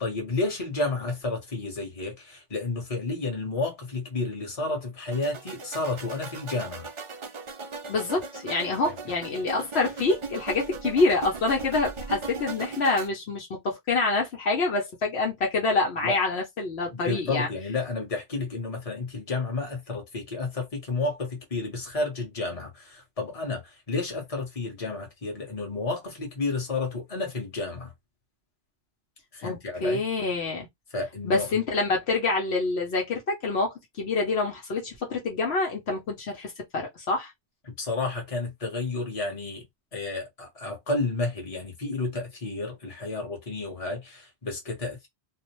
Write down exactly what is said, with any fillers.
طيب ليش الجامعة أثرت فيي زي هيك؟ لأنه فعليا المواقف الكبيرة اللي صارت بحياتي صارت وأنا في الجامعة. بالظبط، يعني اهو يعني اللي اثر فيك الحاجات الكبيره. اصلا انا كده حسيت ان احنا مش مش متفقين على نفس الحاجه، بس فجاه انت كده لا معايا لا على نفس الطريق بالضبط، يعني. يعني لا أنا بدي أحكي لك إنه مثلا أنت الجامعة ما أثرت فيكي، أثر فيكي مواقف كبيرة بس خارج الجامعة. طب أنا ليش أثرت في الجامعة كثير؟ لأنه المواقف الكبيرة صارت وأنا في الجامعة. فهمتي علي؟ اوكي، بس فإنه انت لما بترجع لذاكرتك المواقف الكبيره دي لو ما حصلتش في فتره الجامعه انت ما كنتش هتحس بفرق، صح؟ بصراحة كان التغير يعني آه، أقل مهل، يعني في له تأثير الحياة الروتينية وهاي، بس كتأثير